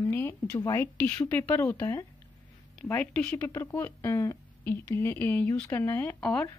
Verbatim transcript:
हमने जो white tissue paper होता है, वाइट टिश्यू पेपर को यूज़ करना है और